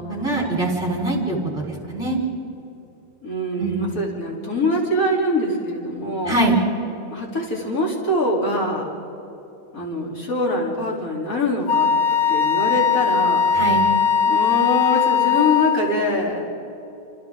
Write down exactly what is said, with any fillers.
がいらっしゃらないということですかね。うーん、まあ、そうですね。友達はいるんですけれども、はい。ま、果たしてその人が、あの、将来のパートナーになるのかって言われたら、はい。うーん、ちょっと自分の中で